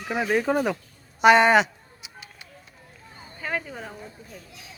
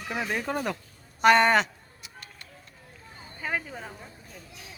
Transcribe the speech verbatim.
করে দেই করে দাও আয় আয়